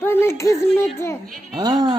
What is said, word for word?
Bana kızmadı. Aa.